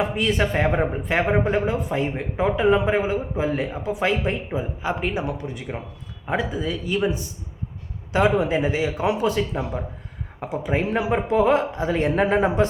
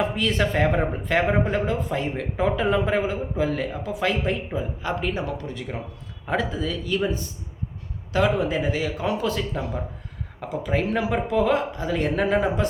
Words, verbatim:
B is a favourable favourable எவ்வளவு five, total number எவ்வளவு twelve, அப்போ ஃபைவ் பை டுவெல் அப்படின்னு நம்ம புரிஞ்சுக்கிறோம். அடுத்தது ஈவன்ஸ், தேர்ட் வந்து என்னது காம்போசிட் நம்பர். அப்போ ப்ரைம் நம்பர் போக அதில் என்னென்ன நம்பர்ஸ்